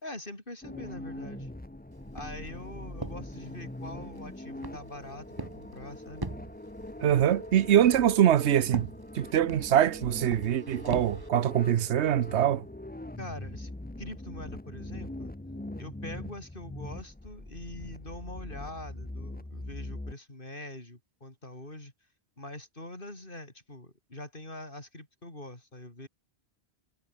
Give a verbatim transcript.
É, sempre percebi, na verdade. Aí eu, eu gosto de ver qual ativo tá barato pra comprar, sabe? Aham. E, e onde você costuma ver, assim? Tipo, tem algum site que você vê qual, qual tá compensando e tal? Cara, se- criptomoeda, por exemplo, eu pego as que eu gosto e dou uma olhada, dou- vejo o preço médio, quanto tá hoje, mas todas, é, tipo, já tenho a- as criptos que eu gosto, aí eu vejo